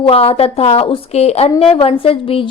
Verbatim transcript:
हुआ तथा उसके अन्य वंशज भी